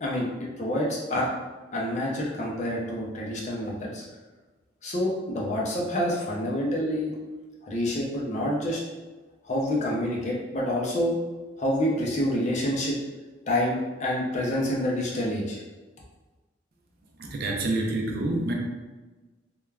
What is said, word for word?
I mean, it provides are unmatched compared to traditional methods. So the WhatsApp has fundamentally reshaped not just how we communicate, but also how we perceive relationship, time, and presence in the digital age. It's absolutely true. But